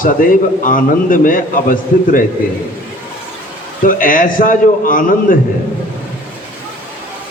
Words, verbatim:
सदैव आनंद में अवस्थित रहते हैं। तो ऐसा जो आनंद है